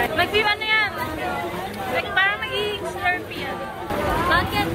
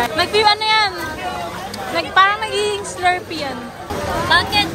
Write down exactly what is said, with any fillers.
Nag-ano yan? Nag, parang nagiging slurpee yan. Bakit?